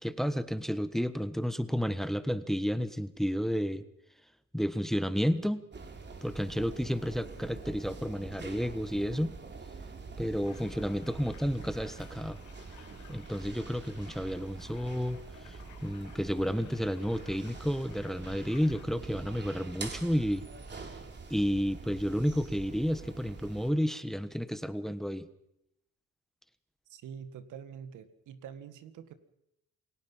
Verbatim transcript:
¿Qué pasa? Que Ancelotti de pronto no supo manejar la plantilla en el sentido de, de funcionamiento, porque Ancelotti siempre se ha caracterizado por manejar egos y eso, pero funcionamiento como tal nunca se ha destacado. Entonces yo creo que con Xavi Alonso, mm, que seguramente será el nuevo técnico de Real Madrid, yo creo que van a mejorar mucho y, y pues yo lo único que diría es que por ejemplo Modric ya no tiene que estar jugando ahí. Sí, totalmente. Y también siento que